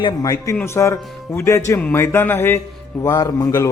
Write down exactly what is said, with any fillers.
माहितीनुसार उद्या जे मैदान आहे वार मंगळवार